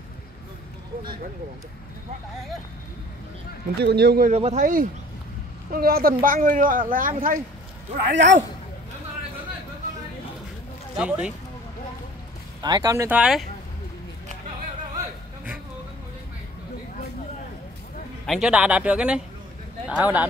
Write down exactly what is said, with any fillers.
Mình chỉ có nhiều người rồi mà thấy. Nó ra tầm ba người rồi là ai mà thấy. Chỗ lại đi đâu? Chị chị. Tại cầm điện thoại đấy. Anh cho đá đá trước cái này. Đá đá